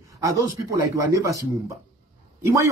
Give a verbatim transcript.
are those people like Waneva Simumba.